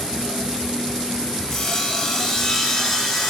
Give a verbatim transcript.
(no speech)